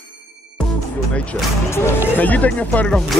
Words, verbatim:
Your nature. Now you taking a photo of